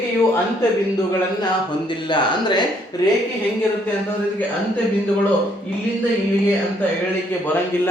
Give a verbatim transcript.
ರೇಖೆಯು ಅಂತ್ಯ ಬಿಂದುಗಳನ್ನ ಹೊಂದಿಲ್ಲ. ಅಂದ್ರೆ ರೇಖೆ ಹೆಂಗಿರುತ್ತೆ ಅಂತಂದ್ರೆ ಇದಕ್ಕೆ ಅಂತ್ಯ ಬಿಂದುಗಳು ಇಲ್ಲಿಂದ ಇಲ್ಲಿಗೆ ಅಂತ ಹೇಳಲಿಕ್ಕೆ ಬರಂಗಿಲ್ಲ.